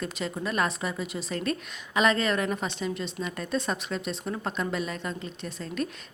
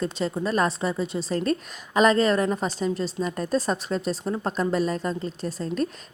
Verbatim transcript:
Skip చేయకుండా last వరకు చూసేయండి. అలాగే ఎవరైనా ఫస్ట్ టైం చూస్తున్నట్టయితే సబ్స్క్రైబ్ చేసుకొని పక్కన బెల్ ఐకాన్ క్లిక్ చేసేయండి.